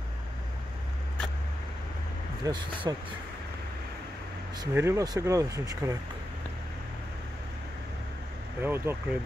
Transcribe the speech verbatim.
deset sati. Smirila se gradašnjička reka. Evo dokle je